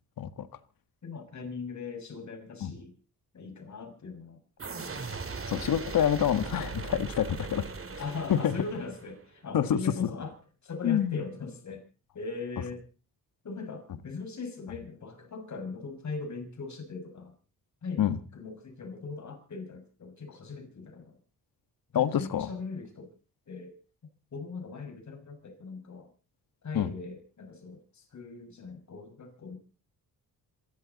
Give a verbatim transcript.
この頃か。で、まあ、タイミングで仕事辞めたし、うん、いいかなっていうのは。そう、仕事辞めたのも行きたかったから。ああ、そういうことなんですね。あ、そうそうそう。あ、そこでやってよってことですね。ええー。でもなんか、珍しいですよね。バックパッカーでもともとタイ語勉強しててとか、タイに行く目的がもともとあってみたいなの結構初めて聞いたから。あ、本当ですか？喋れる人って、僕もなんか前にベテランだった人なんかは、タイで、なんかその、スクールじゃない、語学学校